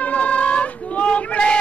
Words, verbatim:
ഇവിടെ